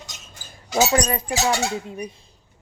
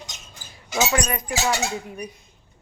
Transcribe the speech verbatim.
ਉਹ ਆਪਣੇ ਰਿਸ਼ਤੇਦਾਰੀ ਦੇ ਦੀ ਬਈ